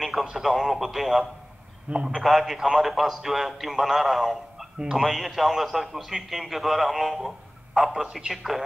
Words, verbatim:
नहीं कम से कम हम लोग को दें आप। उन्होंने कहा कि हमारे पास जो है टीम बना रहा हूँ, तो मैं ये चाहूंगा सर कि उसी टीम के द्वारा हम लोग को आप प्रशिक्षित करें।